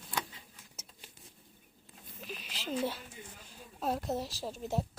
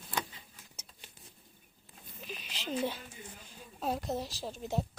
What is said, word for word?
Şimdi arkadaşlar bir dakika.